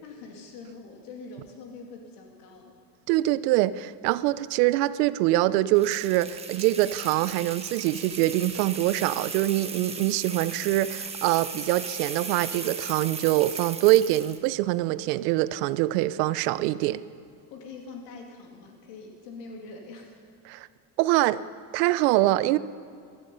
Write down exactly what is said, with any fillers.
它很适合我，就是容错率会比较高。对对对，然后它其实它最主要的就是呃这个糖还能自己去决定放多少，就是你你你喜欢吃呃比较甜的话，这个糖你就放多一点；你不喜欢那么甜，这个糖就可以放少一点。我可以放代糖吗？可以，就没有热量。哇，太好了，因为